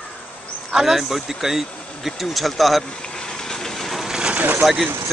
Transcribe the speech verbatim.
बहुत कहीं गिट्टी उछलता है, मोटरसाइकिल